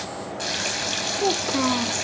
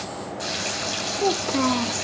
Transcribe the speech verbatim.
Super.